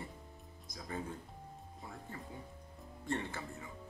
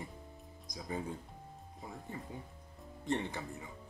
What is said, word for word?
se aprende con el tiempo, viene el camino.